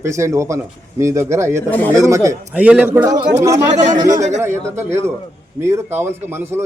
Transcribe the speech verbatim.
Patient open మీ దగ్గర అయ్యేటట్టు లేదు, మాకే అయ్యలేదు కూడా మీ దగ్గర అయ్యేటట్టు లేదు. మీరు కావాల్సిన మనసులో